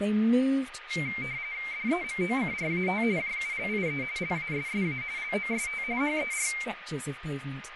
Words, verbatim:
They moved gently, not without a lilac trailing of tobacco fume across quiet stretches of pavement.